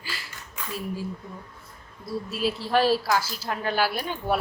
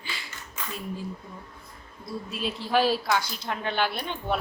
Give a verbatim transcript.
দিন দিন পুরো দুধ দিলে কি হয়, ওই কাশি ঠান্ডা লাগলে না গলা